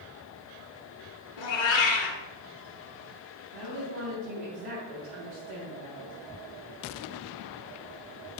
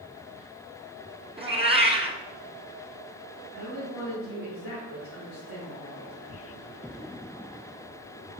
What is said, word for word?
I always wanted you exactly to understand that.